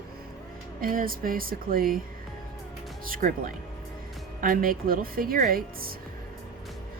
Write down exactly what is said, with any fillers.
is basically scribbling. I make little figure eights